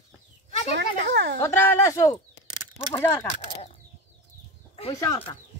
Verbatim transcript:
Otra lasso. Mau pasar kah? Mau pasar kah?